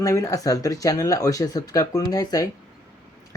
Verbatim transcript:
नवीन असाल तर चॅनलला अवश्य सबस्क्राईब करून घ्यायचं आहे